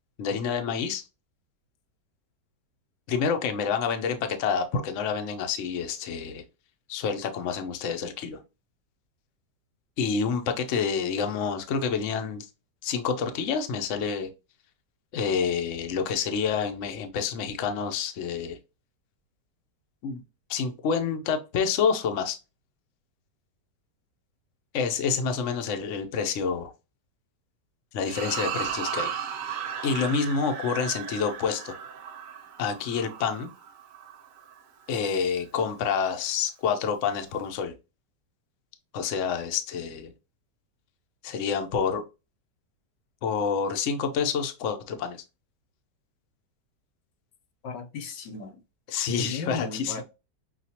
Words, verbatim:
de harina de maíz. Primero que me la van a vender empaquetada, porque no la venden así, este, suelta como hacen ustedes al kilo. Y un paquete de, digamos, creo que venían cinco tortillas, me sale eh, lo que sería en, me- en pesos mexicanos eh, cincuenta pesos o más. Es, ese es más o menos el, el precio, la diferencia de precios que hay. Y lo mismo ocurre en sentido opuesto. Aquí el pan, eh, compras cuatro panes por un sol. O sea, este, serían por, por cinco pesos cuatro panes. Baratísimo. Sí, Muy baratísimo. bar-